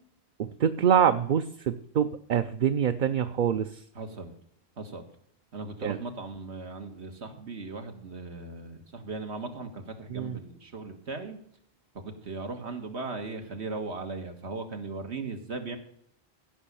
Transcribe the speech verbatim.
وبتطلع بص بتبقى في دنيا تانية خالص. حصل حصل. انا كنت اروح يعني مطعم عند صاحبي، واحد آه، صاحبي يعني مع مطعم كان فاتح جنب مم. الشغل بتاعي. فكنت اروح عنده بقى ايه، خليه يروق عليا، فهو كان يوريني ازاي بيعمل